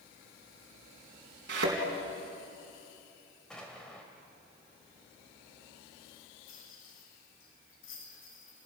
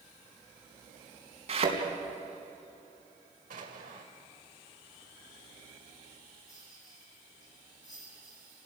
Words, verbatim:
(no speech)